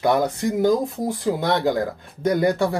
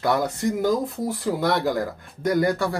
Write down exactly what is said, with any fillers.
Instala. Se não funcionar, galera, deleta a versão.